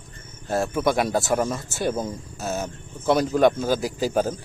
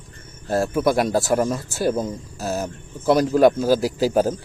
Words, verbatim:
Propaganda ছড়ানো হচ্ছে এবং কমেন্টগুলো আপনারা দেখতেই পারেন।